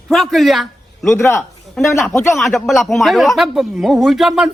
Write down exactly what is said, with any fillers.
શું કરી લ્યા લુદ્રા અને લાફો ચો માર લાફો માર્યો હું હુઈ ચો